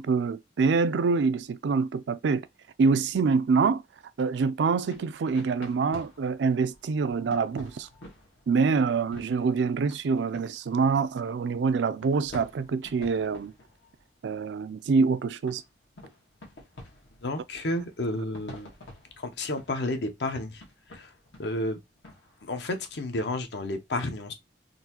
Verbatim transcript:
peut perdre et de ce que l'on ne peut pas perdre. Et aussi maintenant, euh, je pense qu'il faut également euh, investir dans la bourse. Mais euh, je reviendrai sur l'investissement euh, au niveau de la bourse après que tu aies euh, dit autre chose. Donc, euh, quand, si on parlait d'épargne, euh, en fait, ce qui me dérange dans l'épargne en